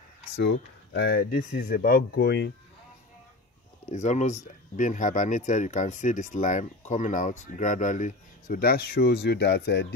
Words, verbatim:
So uh, this is about going, it's almost being hibernated. You can see the slime coming out gradually, so that shows you that uh,